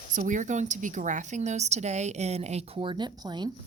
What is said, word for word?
So we are going to be graphing those today in a coordinate plane.